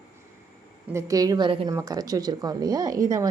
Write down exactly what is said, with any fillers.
இந்த கேழ்வரகு நம்ம கரைச்சி வச்சுருக்கோம் இல்லையா, இதை